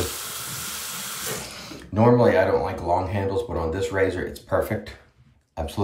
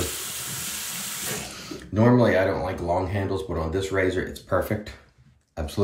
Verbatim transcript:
Normally, I don't like long handles, but on this razor, it's perfect. Absolutely.